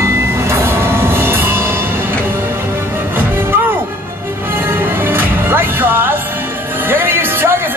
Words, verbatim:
Right cross. You're going to use chug as